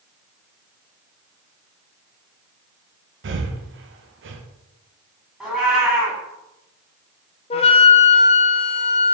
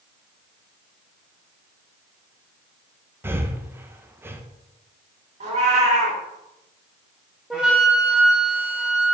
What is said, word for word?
(no speech)